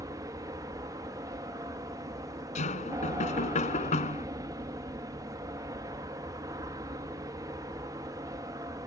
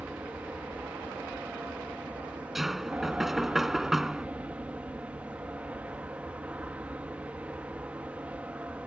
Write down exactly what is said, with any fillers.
(no speech)